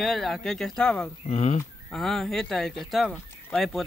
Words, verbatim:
Aquel que estaba. Uh-huh. Ajá, esta es el que estaba. Ahí por